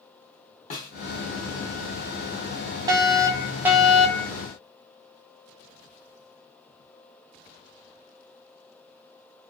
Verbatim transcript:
(no speech)